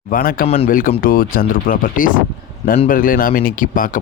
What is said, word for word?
வணக்கம் and welcome to Chandru properties. நண்பர்களே, நாம் இன்றைக்கி பார்க்க